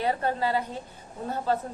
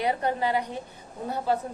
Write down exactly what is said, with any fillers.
Care करणार आहे. उन्हापासून